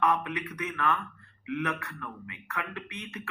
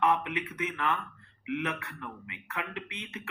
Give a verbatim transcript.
आप लिख देना लखनऊ में। खंडपीठ